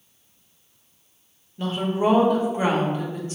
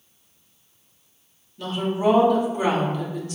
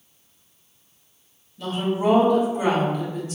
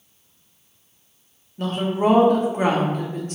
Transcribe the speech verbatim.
not a rod of ground in